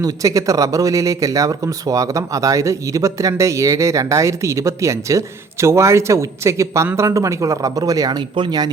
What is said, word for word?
ഉച്ചയ്ക്കത്തെ rubber വിലയിലേക്ക് എല്ലാവർക്കും സ്വാഗതം. അതായത് ഇരുപത്തിരണ്ട് ഏഴ് രണ്ടായിരത്തി ഇരുപത്തി അഞ്ച് ചൊവ്വാഴ്ച ഉച്ചയ്ക്ക് പന്ത്രണ്ട് മണിക്കുള്ള റബ്ബർ വിലയാണ് ഇപ്പോൾ ഞാൻ